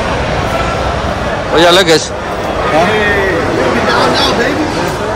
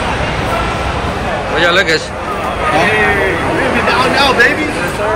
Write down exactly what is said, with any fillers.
What y'all look at? Huh?